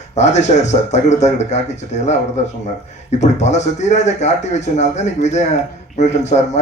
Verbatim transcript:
Rajasekar sir தகடு தகடு காக்கி சட்டையெல்லாம் அவர் தான் சொன்னார். இப்படி பல சத்யராஜை காட்டி வச்சனால்தான் இன்னைக்கு விஜய மில்டன் சார்